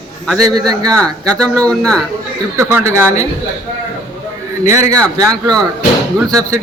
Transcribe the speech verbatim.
అదేవిధంగా గతంలో ఉన్న గిఫ్ట్ ఫండ్ కానీ నేరుగా బ్యాంకులో నూనె సబ్సిడీ